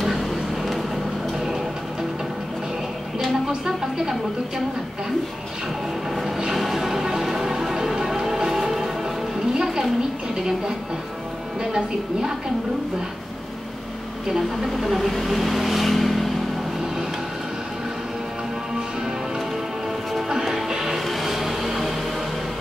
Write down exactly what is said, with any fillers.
Dan anak kosan pasti akan menuntut kamu, kan? Dia akan menikah dengan Data, dan nasibnya akan berubah. Jangan sampai sebenarnya sendiri.